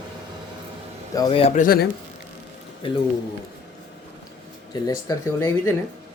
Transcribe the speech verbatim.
તો હવે આપણે છે ને પેલું જે લેસ્તરથી ઓલી આવી હતી ને